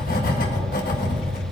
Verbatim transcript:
(no speech)